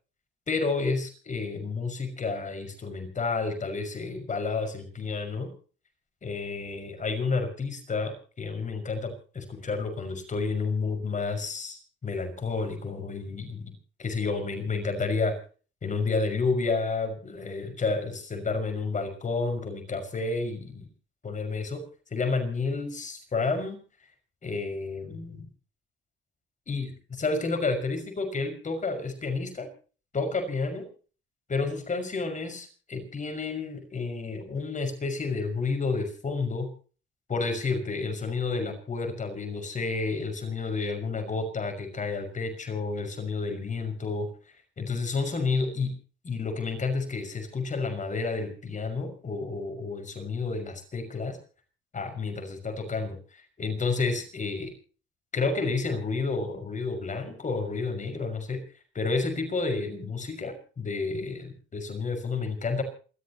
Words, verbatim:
pero es eh, música instrumental, tal vez eh, baladas en piano. Eh, hay un artista que a mí me encanta escucharlo cuando estoy en un mood más melancólico y, qué sé yo, me, me encantaría en un día de lluvia eh, echa- sentarme en un balcón con mi café y ponerme eso. Se llama Nils Fram. eh, y ¿sabes qué es lo característico? Que él toca, es pianista, toca piano, pero sus canciones eh, tienen eh, una especie de ruido de fondo, por decirte, el sonido de la puerta abriéndose, el sonido de alguna gota que cae al techo, el sonido del viento. Entonces son sonidos, y, y lo que me encanta es que se escucha la madera del piano o, o- o el sonido de las teclas ah, mientras está tocando. Entonces, eh, creo que le dicen ruido, ruido blanco, ruido negro, no sé, pero ese tipo de música, de, de sonido de fondo me encanta.